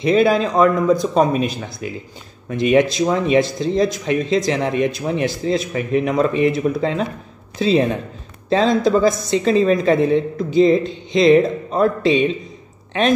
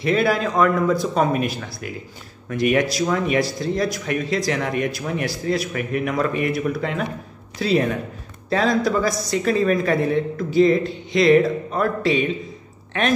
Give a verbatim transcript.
Head आणि odd नंबरचं combination असलेले म्हणजे H one H three H five हेच येणार. H one H three H five hey number of A is equal to काय ना three येणार. त्यानंतर बघा सेकंड इव्हेंट काय दिले to get head or tell